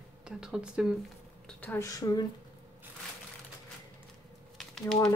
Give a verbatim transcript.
Der trotzdem total schön. Ja,